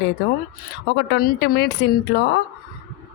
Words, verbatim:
లేదు. ఒక twenty minutes ఇంట్లో